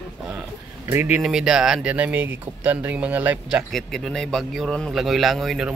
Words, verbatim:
Uh, ready na midaan, diyan na may gikuptan ring mga life jacket. Kaya doon na bagyo ron, langoy-langoy ni